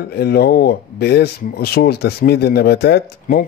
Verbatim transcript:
اللي هو باسم اصول تسميد النباتات. ممكن